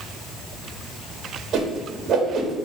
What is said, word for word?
(no speech)